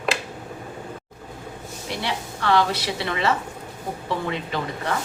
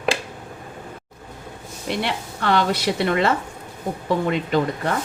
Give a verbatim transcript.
പിന്നെ ആവശ്യത്തിനുള്ള ഉപ്പും കൂടി ഇട്ട് കൊടുക്കുക.